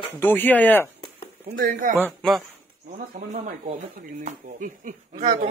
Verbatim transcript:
ดูเฮียอ่ะผมเดินก็มามาน้องน่าทำมันมาใหม่ก่อนมุกพักอีกหนึ่งก่อน